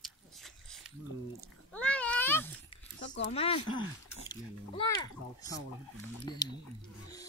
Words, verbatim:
มือตะกอมาเราเข้าแล้วมันเลี้ยงนี้